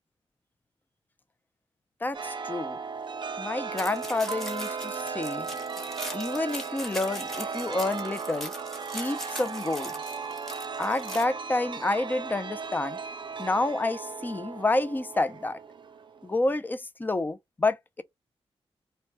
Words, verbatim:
That's true. My grandfather used to say, even if you learn, if you earn little, keep some gold. At that time, I didn't understand. Now I see why he said that. Gold is slow, but